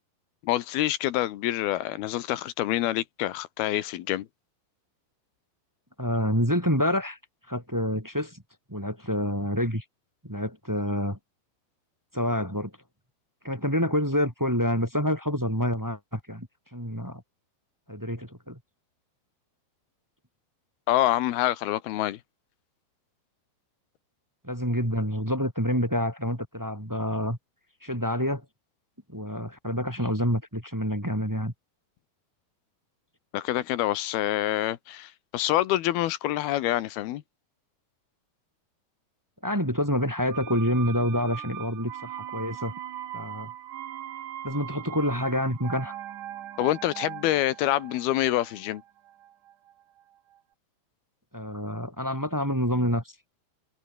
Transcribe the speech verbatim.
ما قلتليش كده يا كبير، آه، نزلت اخر تمرينة ليك، آه، خدتها ايه في الجيم؟ آه نزلت امبارح خدت آه، تشيست ولعبت آه، رجل. لعبت آه، سواعد برضه. كانت تمرينة كويسة زي الفل يعني، بس أهم حاجة تحافظ على المية معاك يعني عشان هيدريتد وكده. اه، اهم حاجة خلي بالك المايه دي. لازم جدا وتظبط التمرين بتاعك لو أنت بتلعب آه، شدة عالية. وخلي بالك عشان الأوزان ما تفلتش منك جامد يعني. ده كده كده بس آه، بس برضه الجيم مش كل حاجة يعني، فاهمني؟ يعني بتوازن ما بين حياتك والجيم ده وده علشان يبقى برضه ليك صحة كويسة. لازم تحط كل حاجة يعني في مكانها. طب وانت بتحب تلعب بنظام ايه بقى في الجيم؟ آه أنا عامة عامل نظام لنفسي.